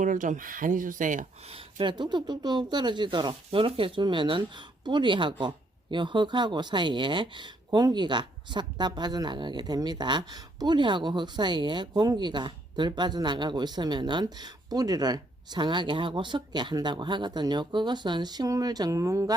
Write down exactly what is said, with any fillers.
물을 좀 많이 주세요. 그래 뚝뚝뚝뚝 떨어지도록 이렇게 주면은 뿌리하고 요 흙하고 사이에 공기가 싹 다 빠져나가게 됩니다. 뿌리하고 흙 사이에 공기가 덜 빠져나가고 있으면은 뿌리를 상하게 하고 썩게 한다고 하거든요. 그것은 식물 전문가